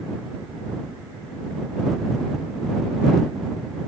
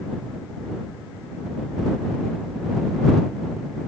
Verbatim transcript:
(no speech)